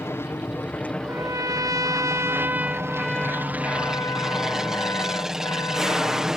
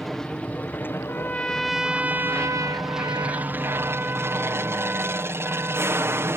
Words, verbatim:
(no speech)